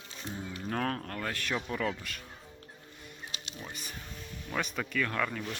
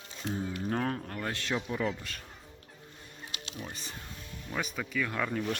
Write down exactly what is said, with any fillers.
Ну, але що поробиш? Ось. Ось такі гарні вийшли.